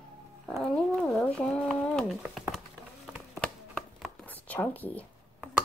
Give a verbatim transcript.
I need more lotion. It's chunky.